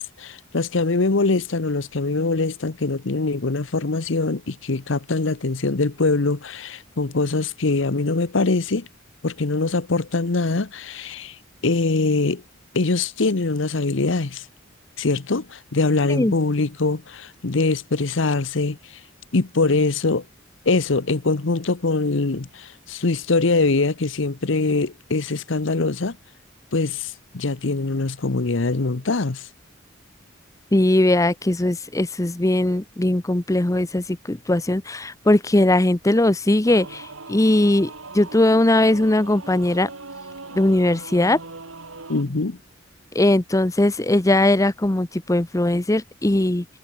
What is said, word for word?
Los que a mí me molestan o los que a mí me molestan que no tienen ninguna formación y que captan la atención del pueblo con cosas que a mí no me parece, porque no nos aportan nada, eh, ellos tienen unas habilidades, ¿cierto? De hablar en Sí, público, de expresarse, y por eso, eso, en conjunto con su historia de vida, que siempre es escandalosa, pues ya tienen unas comunidades montadas. sí, vea que eso es, eso es bien, bien complejo esa situación, porque la gente lo sigue. Y yo tuve una vez una compañera de universidad. Ujú. Entonces ella era como tipo influencer y